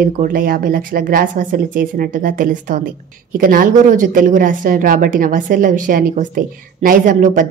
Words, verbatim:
ఐదు కోట్ల యాభై లక్షల గ్రాస్ వసూలు చేసినట్టుగా తెలుస్తోంది. ఇక నాలుగో రోజు తెలుగు రాష్ట్రాలు రాబట్టిన వసూళ్ల విషయానికి వస్తే నైజాంలో